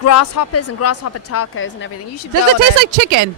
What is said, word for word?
grasshoppers and grasshopper tacos and everything. You should. Does go it taste like chicken?